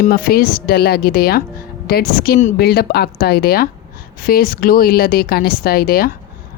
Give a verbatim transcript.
ನಿಮ್ಮ face dull ಆಗಿದೆಯಾ? Dead skin build up ಆಗ್ತಾ ಇದೆಯಾ? ಫೇಸ್ ಗ್ಲೋ ಇಲ್ಲದೆ ಕಾಣಿಸ್ತಾ ಇದೆಯಾ?